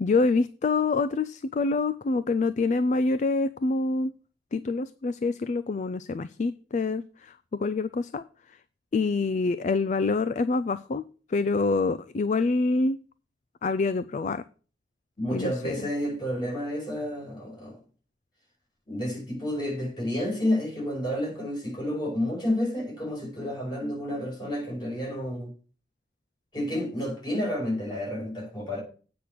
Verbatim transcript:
Yo he visto otros psicólogos como que no tienen mayores como títulos, por así decirlo, como, no sé, magíster o cualquier cosa, y el valor es más bajo, pero igual habría que probar. Y no Muchas sé. veces el problema de esa, de ese tipo de, de experiencia es que cuando hablas con el psicólogo, muchas veces es como si estuvieras hablando con una persona que en realidad no, que, que no tiene realmente las herramientas como para